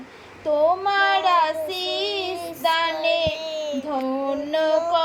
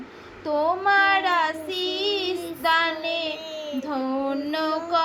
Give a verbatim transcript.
তোমার আশীষ দানে ধন্য